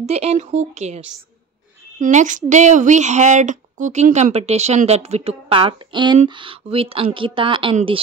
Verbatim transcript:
and who cares? Next day we had cooking competition that we took part in with Ankita and Disha.